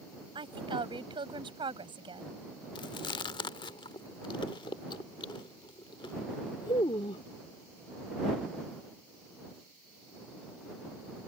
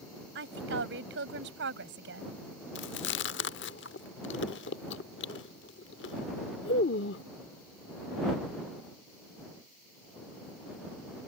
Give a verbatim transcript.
I think I'll read Pilgrim's Progress again. Ooh.